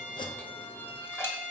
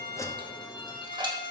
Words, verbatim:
(no speech)